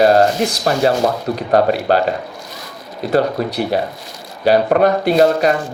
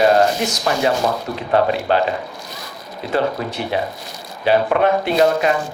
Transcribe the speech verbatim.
di sepanjang waktu kita beribadah. Itulah kuncinya. Jangan pernah tinggalkan